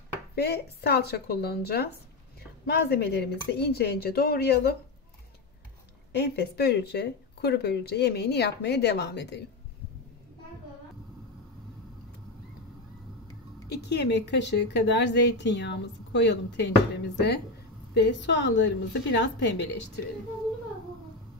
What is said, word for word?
ve salça kullanacağız. Malzemelerimizi ince ince doğrayalım. Enfes börülce, kuru börülce yemeğini yapmaya devam edelim. iki yemek kaşığı kadar zeytinyağımızı koyalım tenceremize ve soğanlarımızı biraz pembeleştirelim.